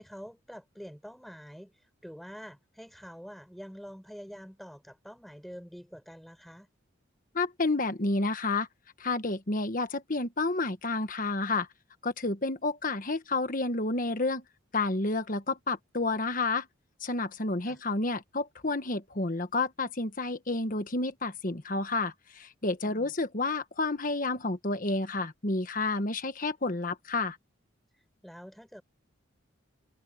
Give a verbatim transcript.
ให้เขาปรับเปลี่ยนเป้าหมายหรือว่าให้เขาอะยังลองพยายามต่อกับเป้าหมายเดิมดีกว่ากันล่ะคะถ้าเป็นแบบนี้นะคะ ถ้าเด็กเนี่ยอยากจะเปลี่ยนเป้าหมายกลางทางอะค่ะก็ถือเป็นโอกาสให้เขาเรียนรู้ในเรื่องการเลือกแล้วก็ปรับตัวนะคะสนับสนุนให้เขาเนี่ยทบทวนเหตุผลแล้วก็ตัดสินใจเองโดยที่ไม่ตัดสินเขาค่ะเด็กจะรู้สึกว่าความพยายามของตัวเองค่ะมีค่าไม่ใช่แค่ผลลัพธ์ค่ะแล้วถ้าเกิด